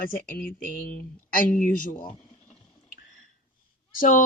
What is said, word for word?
wasn't anything unusual. So